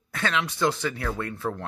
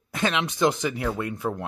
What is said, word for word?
And I'm still sitting here waiting for one.